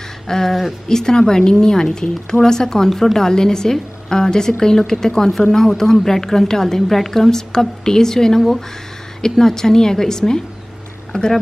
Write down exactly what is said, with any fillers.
इस तरह बाइंडिंग नहीं आनी थी। थोड़ा सा कॉर्नफ्लोर डाल देने से, जैसे कई लोग कहते हैं कॉर्नफ्लोर ना हो तो हम ब्रेड क्रम्स डाल दें, ब्रेड क्रम्स का टेस्ट जो है ना वो इतना अच्छा नहीं आएगा इसमें। अगर आप